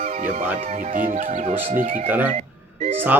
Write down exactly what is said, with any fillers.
ये बात भी दीन की रोशनी की तरह साफ